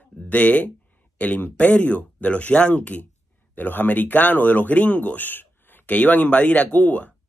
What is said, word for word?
de el imperio, de los yanquis, de los americanos, de los gringos que iban a invadir a Cuba.